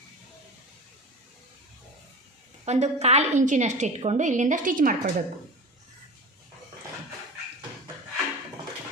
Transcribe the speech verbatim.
ಒಂದು ಕಾಲು ಇಂಚಿನಷ್ಟು ಇಟ್ಕೊಂಡು ಇಲ್ಲಿಂದ ಸ್ಟಿಚ್ ಮಾಡ್ಕೊಳ್ಬೇಕು.